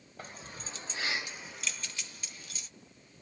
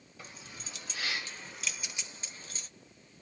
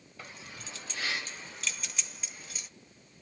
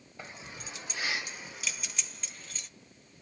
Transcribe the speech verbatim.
(no speech)